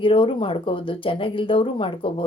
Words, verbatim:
ಇರೋರು ಮಾಡ್ಕೋಬೋದು, ಚೆನ್ನಾಗಿಲ್ದವರು ಮಾಡ್ಕೋಬೋದು.